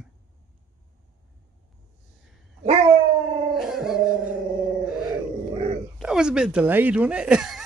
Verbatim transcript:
That was a bit delayed, wasn't it?